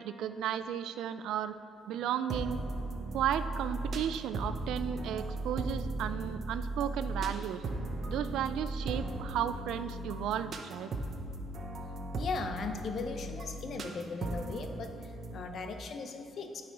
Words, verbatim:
recognition, or belonging. Quiet competition often exposes un- unspoken values. Those values shape how friends evolve, right? Yeah, and evolution is inevitable in a way, but uh, direction isn't fixed.